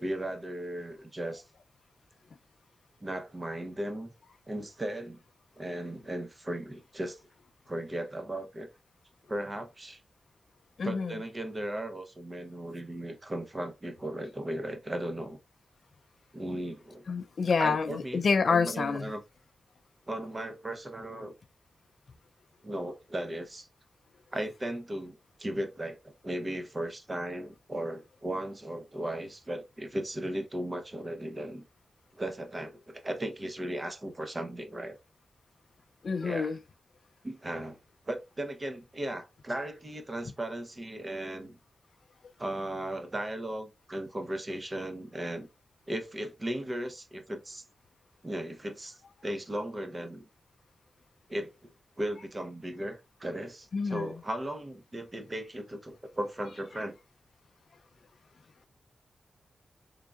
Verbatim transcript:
We rather just not mind them instead and and for just forget about it, perhaps. But then Mm-hmm. again, there are also men who really confront people right away, right? I don't know. We, I, Yeah, for me, there on are my, some. on on my personal note, that is, I tend to give it like maybe first time or once or twice. But if it's really too much already, then that's the time. I think he's really asking for something, right? Yeah. Mm-hmm. Uh, but then again, yeah, clarity, transparency, and uh, dialogue and conversation. And if it lingers, if it's, you know, if it stays longer, then it will become bigger. That is. So, Mm-hmm. how long did it take you to, to confront your friend?